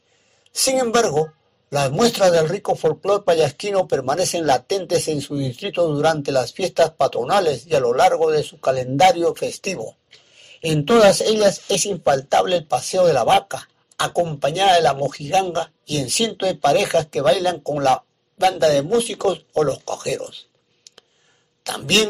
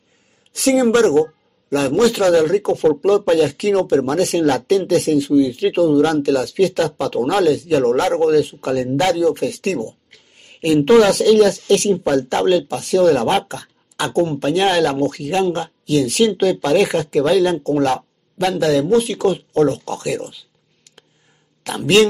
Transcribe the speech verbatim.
Sin embargo, las muestras del rico folclore payasquino permanecen latentes en su distrito durante las fiestas patronales y a lo largo de su calendario festivo. En todas ellas es infaltable el paseo de la vaca, acompañada de la mojiganga y en cientos de parejas que bailan con la banda de músicos o los cojeros. También